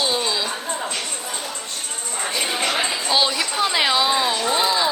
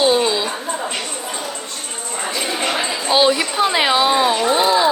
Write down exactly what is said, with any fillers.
오, 힙하네요. 오.